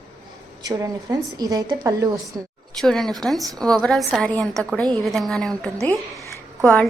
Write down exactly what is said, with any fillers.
చూడండి ఫ్రెండ్స్, ఇదైతే పళ్ళు వస్తుంది. చూడండి ఫ్రెండ్స్, ఓవరాల్ శారీ అంతా కూడా ఈ విధంగానే ఉంటుంది. క్వాలిటీ